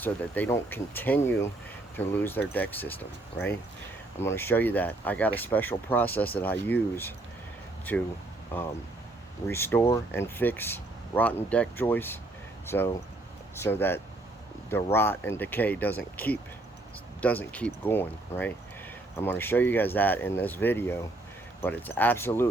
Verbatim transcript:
so that they don't continue to lose their deck system, right? I'm going to show you that. I got a special process that I use to um, restore and fix rotten deck joists, so so that the rot and decay doesn't keep doesn't keep going, right? I'm going to show you guys that in this video, but it's absolutely